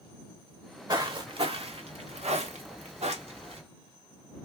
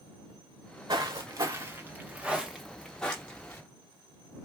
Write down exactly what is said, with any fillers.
(no speech)